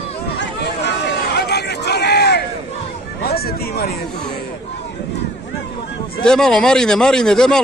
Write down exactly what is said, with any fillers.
Te malo, Marine, Marine, te malo.